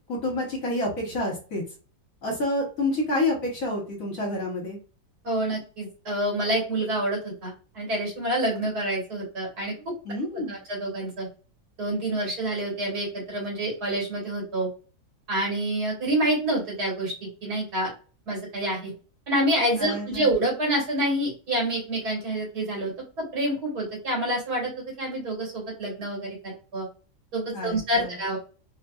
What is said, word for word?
कुटुंबाची काही अपेक्षा असतेच. असं तुमची काय अपेक्षा होती तुमच्या घरामध्ये? हो, नक्कीच. अ, मला एक मुलगा आवडत होता आणि त्याच्याशी मला लग्न करायचं होतं आणि खूप प्रेम हं. होतं आमच्या दोघांचं. दोन तीन वर्ष झाले होते आम्ही एकत्र म्हणजे कॉलेजमध्ये होतो आणि अ, घरी माहीत नव्हतं त्या गोष्टी, की नाही का माझं काही आहे. पण आम्ही ॲज अ हां, म्हणजे हां. एवढं पण असं नाही, की आम्ही एकमेकांच्या ह्याच्यात हे झालं होतं. फक्त प्रेम खूप होतं, की आम्हाला असं वाटत होतं, की आम्ही दोघं सोबत लग्न वगैरे करावं, सोबत संसार अच्छा. करावा.